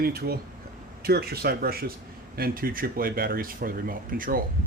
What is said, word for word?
tool, two extra side brushes, and two triple A batteries for the remote control.